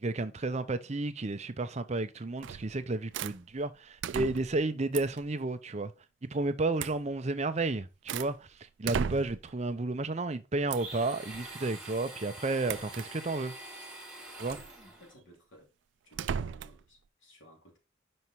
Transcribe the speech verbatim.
C'est quelqu'un de très empathique, il est super sympa avec tout le monde parce qu'il sait que la vie peut être dure et il essaye d'aider à son niveau, tu vois. Il promet pas aux gens monts et merveilles, tu vois. Il leur dit pas je vais te trouver un boulot, machin. Non, il te paye un repas, il discute avec toi, puis après t'en fais ce que t'en veux, tu vois.